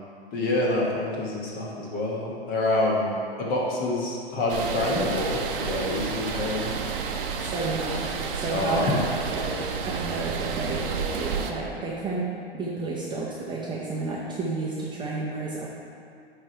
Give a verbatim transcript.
But yeah, like filters and stuff as well. Are um, are boxes hard to train or are they easy to train? So, so hard. Like, they can be police dogs, but they take something like two years to train, whereas